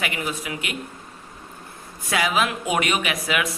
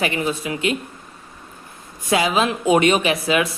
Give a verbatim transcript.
second question की, seven audio cassettes